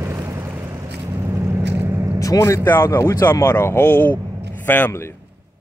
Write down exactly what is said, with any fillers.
twenty thousand dollars. We talking about a whole family.